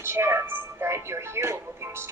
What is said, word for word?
chance that your hearing will be restored.